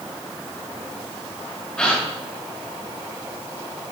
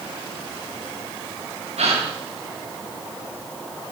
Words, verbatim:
(no speech)